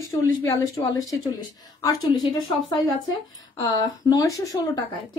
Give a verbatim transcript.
চল্লিশ, বিয়াল্লিশ, চুয়াল্লিশ, ছেচল্লিশ, আটচল্লিশ, এটা সব সাইজ আছে নয়শো ষোলো টাকায়।